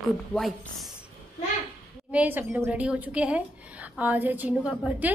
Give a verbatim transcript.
Good vibes में सब लोग रेडी हो चुके हैं। आज है चीनू का बर्थडे।